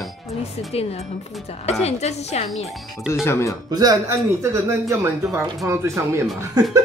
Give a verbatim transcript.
你死定了，很复杂，而且你这是下面。我这是下面啊，不是啊，按、啊、你这个那要么你就放放到最上面嘛。